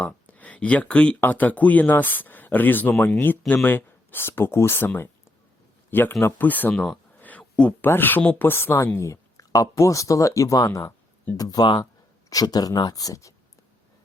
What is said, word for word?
який атакує нас різноманітними спокусами. Як написано у першому посланні апостола Івана два чотирнадцять.